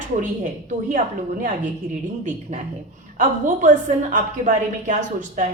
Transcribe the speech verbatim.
हो रही है तो ही आप लोगों ने आगे की रीडिंग देखना है। अब वो पर्सन आपके बारे में क्या सोचता है